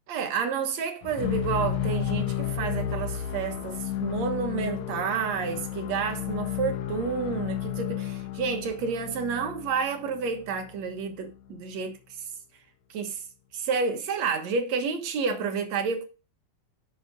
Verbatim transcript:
É, a não ser que, por exemplo, igual tem gente que faz aquelas festas monumentais, que gasta uma fortuna, que não sei o quê. Gente, a criança não vai aproveitar aquilo ali do, do jeito que, s- que, s- que se- sei lá, do jeito que a gente aproveitaria